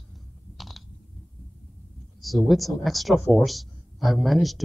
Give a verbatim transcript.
So with some extra force, I've managed to